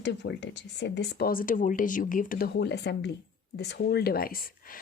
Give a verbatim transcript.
voltage. Say this positive voltage you give to the whole assembly, this whole device.